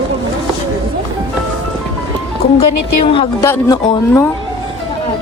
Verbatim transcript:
Kung ganito yung hagdan noon, no?